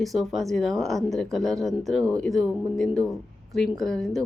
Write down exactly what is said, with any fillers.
ಈ ಸೋಫಾಸ್ ಇದಾವ ಅಂದ್ರೆ ಕಲರ್ ಅಂದ್ರು ಇದು ಮುಂದಿಂದು ಕ್ರೀಮ್ ಕಲರ್ ಇಂದು